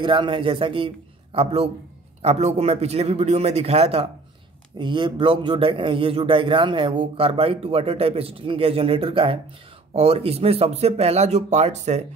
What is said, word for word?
Telegram है। जैसा कि आप लोग आप लोगों को मैं पिछले भी वीडियो में दिखाया था, ये ब्लॉक जो ये जो डायग्राम है वो carbide to water type acetylene gas generator का है। और इसमें सबसे पहला जो पार्ट्स है